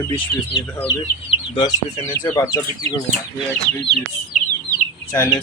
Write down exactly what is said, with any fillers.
বিশ পিস নিতে হবে, দশ পিসের নিচে বাচ্চা বিক্রি করবো না, এক দুই পিস চাইলে